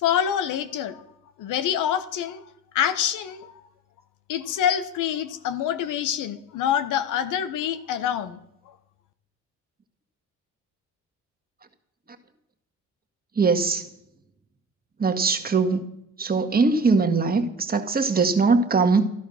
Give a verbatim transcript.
follow later. Very often, action itself creates a motivation, not the other way around. Yes, that's true. So, in human life, success does not come